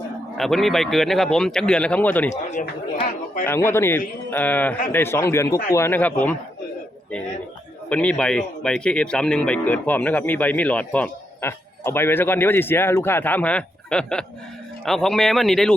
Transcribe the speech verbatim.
อ่าเพิ่นมีใบเกิดนะครับผมจักเดือนแล้วครับงวดตัวนี้อ่างวดตัวนี้อ่าได้สองเดือนกว่าๆนะครับผมนี่เพิ่นมีใบใบ เค เอฟ สามสิบเอ็ด ใบเกิดพร้อมนะครับมีใบมีหลอดพร้อมอ่ะเอาใบไว้ซะก่อนเดี๋ยวสิเสียลูกค้าถามหาเอาของแม่มันนี่ได้